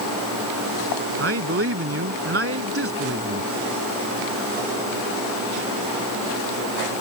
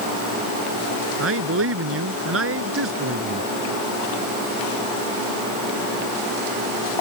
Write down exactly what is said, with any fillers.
I ain't believing you, and I ain't disbelieving you.